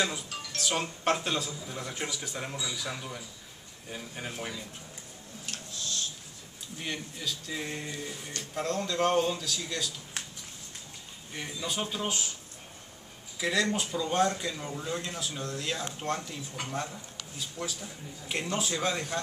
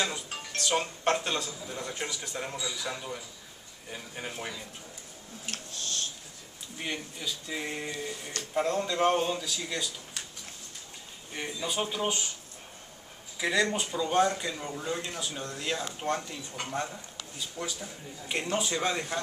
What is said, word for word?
son parte de las, de las acciones que estaremos realizando en, en, en el movimiento. Bien, este, ¿para dónde va o dónde sigue esto? Eh, nosotros queremos probar que en Nuevo León hay una ciudadanía actuante, informada, dispuesta, que no se va a dejar